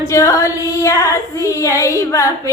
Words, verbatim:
चलिया सिया बापे।